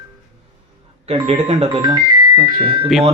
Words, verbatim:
ਡੇਢ ਘੰਟਾ ਪਹਿਲਾਂ। ਅੱਛਾ।